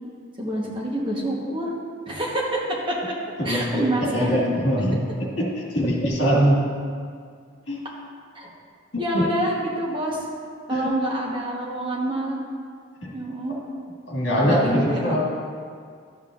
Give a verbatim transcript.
Sebulan sekali juga syukur. Sebulan sekali bisa agak gimana? Sedih pisan. Ya udahlah gitu bos. Kalau nggak ada lowongan mah, Nggak ada.